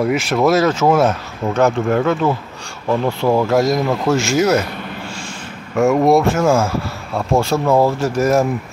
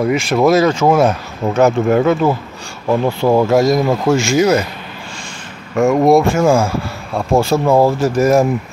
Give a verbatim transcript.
Više vode računa o gradu Beogradu, odnosno o građanima koji žive u opštinama, a posebno ovde gde je